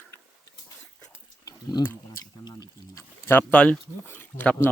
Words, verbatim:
sarap tol. Sarap no.